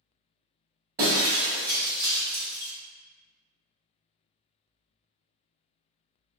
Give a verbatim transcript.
(no speech)